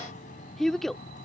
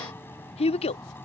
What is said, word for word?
Here we go.